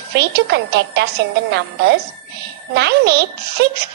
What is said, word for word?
free to contact us in the numbers nine eight six